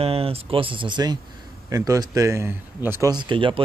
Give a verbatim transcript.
cosas así. Entonces, este, las cosas que ya pueden